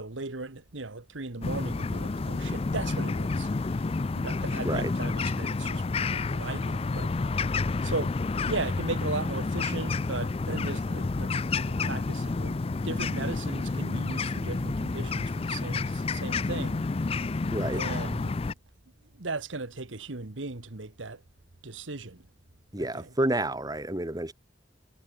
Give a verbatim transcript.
later, in, you know, at three in the morning. Oh, shit, that's what it is. Not that I had right. a time experience, just my but, so yeah, it can make it a lot more efficient. But then there's the, the practice. Different medicines can be used for different conditions for the same, same thing. Right. And that's going to take a human being to make that decision. Yeah, for now, right? I mean, eventually.